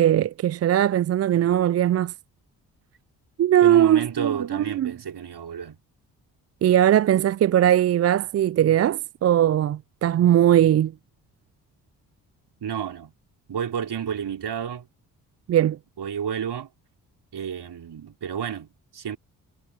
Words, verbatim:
que, que lloraba pensando que no volvías más. En un No, momento también sí. pensé que no iba a volver. ¿Y ahora pensás que por ahí vas y te quedás? ¿O estás muy No, no. Voy por tiempo limitado, bien? voy y vuelvo. eh, pero bueno, siempre.